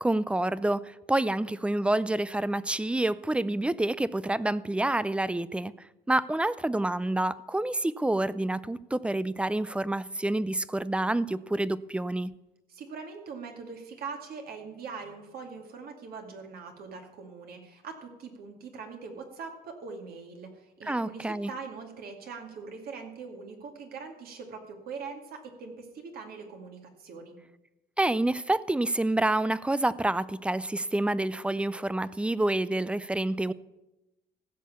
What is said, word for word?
Concordo, poi anche coinvolgere farmacie oppure biblioteche potrebbe ampliare la rete. Ma un'altra domanda, come si coordina tutto per evitare informazioni discordanti oppure doppioni? Sicuramente un metodo efficace è inviare un foglio informativo aggiornato dal comune a tutti i punti tramite WhatsApp o email. In Ah, alcune ok. città inoltre c'è anche un referente unico che garantisce proprio coerenza e tempestività nelle comunicazioni. Eh, in effetti mi sembra una cosa pratica il sistema del foglio informativo e del referente